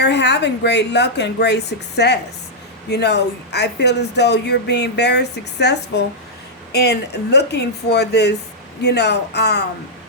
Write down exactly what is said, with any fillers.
You're having great luck and great success. You know, I feel as though you're being very successful in looking for this, you know, um,